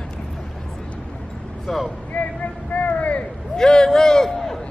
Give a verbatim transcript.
So. Yay, River Ferry! Yay, Road!